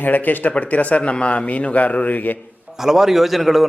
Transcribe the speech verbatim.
ಹೇಳಕ್ಕೆ ಇಷ್ಟಪಡ್ತೀರಾ ಸರ್ ನಮ್ಮ ಮೀನುಗಾರರಿಗೆ? ಹಲವಾರು ಯೋಜನೆಗಳು